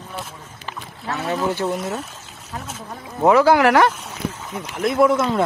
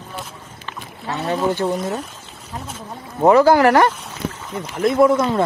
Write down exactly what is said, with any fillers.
কাঁকড়া পড়েছে বন্ধুরা, বড় কাঁকড়া না, ভালোই বড় কাঁকড়া।